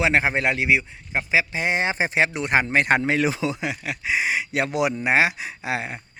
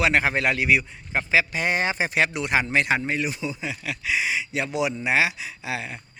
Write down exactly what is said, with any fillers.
นะครับเวลารีวิวกับแป๊บแป๊บแป๊บแป๊บดูทันไม่ทันไม่รู้ อย่าบ่นนะอ่า